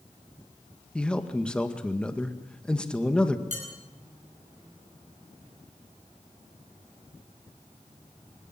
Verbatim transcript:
He helped himself to another, and still another.